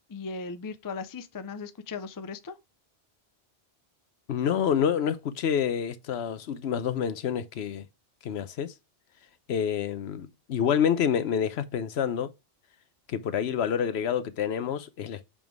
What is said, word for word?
y el Virtual Assistant. ¿Has escuchado sobre esto? No, no, no escuché estas últimas dos menciones que, que me haces. Em, igualmente me, me dejas pensando que por ahí el valor agregado que tenemos es la,